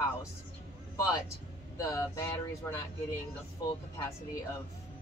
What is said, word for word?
house, but the batteries were not getting the full capacity of